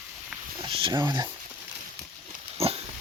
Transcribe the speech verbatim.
Ще один.